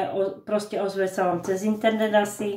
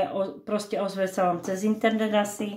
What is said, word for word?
Prostě ozve sa vám cez internet asi.